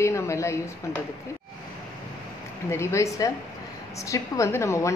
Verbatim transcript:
நம்ம எல்லாம் யூஸ் பண்ணுறதுக்கு இந்த டிவைஸில் ஸ்ட்ரிப் வந்து நம்ம ஒன்